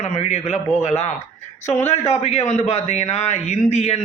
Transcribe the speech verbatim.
நம்ம வீடியோக்குள்ளே போகலாம். ஸோ முதல் டாப்பிக்கே வந்து பார்த்தீங்கன்னா இந்தியன்